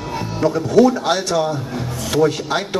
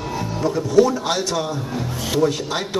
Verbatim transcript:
noch im hohen Alter durch Eindruck